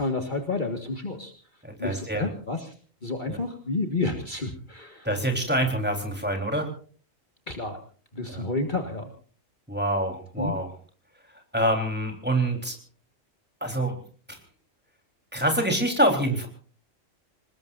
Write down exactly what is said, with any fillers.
zahlen das halt weiter bis zum Schluss. Ja, da ist so, hä, der was? So ja. einfach? Wie? Wie jetzt? Da ist dir 'n Stein vom Herzen gefallen, oder? Klar, bis zum Ja. heutigen Tag, ja. Wow, Mhm. wow. Ähm, und also, krasse Geschichte auf jeden F